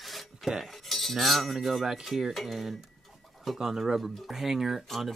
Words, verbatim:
Okay, now I'm going to go back here and hook on the rubber hanger onto